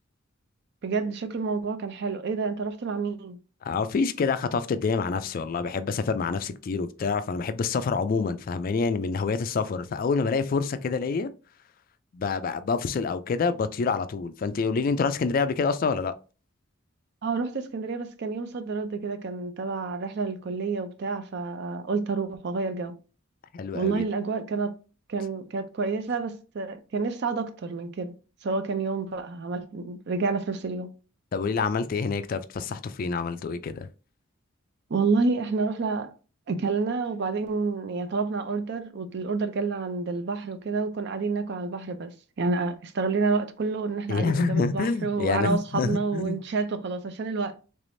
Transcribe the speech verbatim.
بجد شكل الموضوع كان حلو. ايه ده، انت رحت مع مين؟ او فيش كده، خطفت الدنيا مع نفسي والله. بحب اسافر مع نفسي كتير وبتاع، فانا بحب السفر عموما فاهماني، يعني من هوايات السفر. فاول ما بلاقي فرصه كده ليا ب- ب- بفصل او كده بطير على طول. فانت قولي لي، انت رحت اسكندريه قبل كده اصلا ولا لا؟ اه رحت اسكندريه، بس كان يوم صد رد كده، كان تبع رحله للكليه وبتاع، فقلت اروح واغير جو. حلو والله قوي. الاجواء كانت كان كانت كويسه، بس كان نفسي اقعد اكتر من كده، سواء كان يوم بقى عملت، رجعنا في نفس اليوم. طب قولي لي عملت ايه هناك؟ طب اتفسحتوا فين؟ عملتوا ايه كده؟ والله احنا رحنا اكلنا، وبعدين يعني طلبنا اوردر، والاوردر جالنا عند البحر وكده، وكنا قاعدين ناكل على البحر بس. يعني استغلينا الوقت كله ان احنا قاعدين قدام البحر يعني ومعانا اصحابنا ونشات وخلاص عشان الوقت.